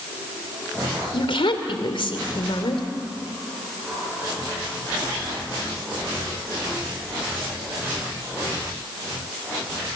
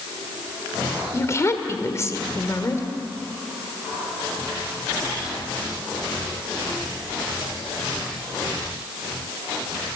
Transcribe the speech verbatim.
You can't be Lucy, he murmured.